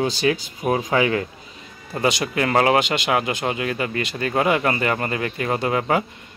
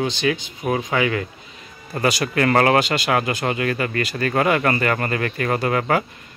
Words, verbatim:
Two six four five eight. তো দর্শক, প্রেম ভালোবাসা সাহায্য সহযোগিতা বিয়ে শাদী করা একান্তই আপনাদের ব্যক্তিগত ব্যাপার।